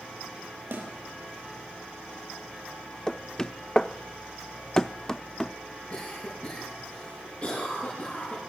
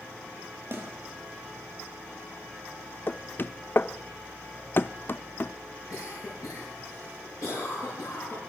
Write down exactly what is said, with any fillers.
(no speech)